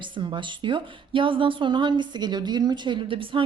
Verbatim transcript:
mevsim başlıyor. Yazdan sonra hangisi geliyordu? yirmi üç Eylül'de biz hangi